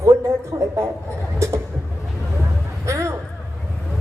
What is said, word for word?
คุณเดินถอยไปอ้าว